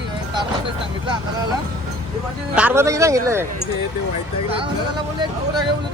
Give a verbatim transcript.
तारमध्ये सांगितलं